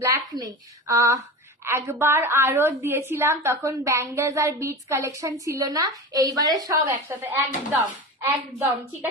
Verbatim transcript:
Black নেই, একবার আরো দিয়েছিলাম তখন ব্যাঙ্গেলস আর বিটস কালেকশন ছিল না, এইবারে সব একসাথে একদম একদম ঠিক আছে।